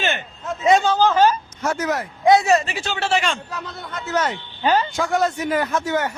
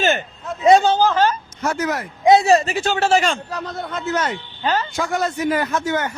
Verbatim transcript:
এই মামা হ্যাঁ হাতি ভাই এই যে দেখি ছবিটা দেখান আমাদের হাতি ভাই হ্যাঁ সকালে চিনে হাতি ভাই।